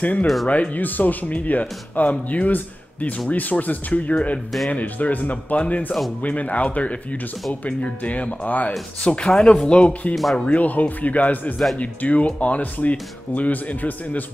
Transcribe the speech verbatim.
Tinder, right? Use social media. Um, use these resources to your advantage. There is an abundance of women out there if you just open your damn eyes. So kind of low key, my real hope for you guys is that you do honestly lose interest in this